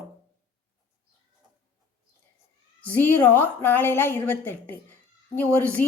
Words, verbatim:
Zero நாளையில் இருபத்தெட்டு. இங்கே ஒரு ஜீரோ